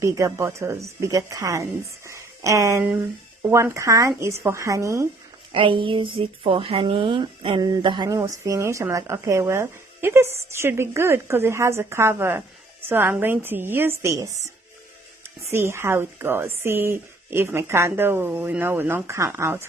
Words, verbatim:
bigger bottles, bigger cans. And one can is for honey. I use it for honey, and the honey was finished. I'm like, okay, well, this should be good because it has a cover. So I'm going to use this. See how it goes. See if my candle will, you know, will not come out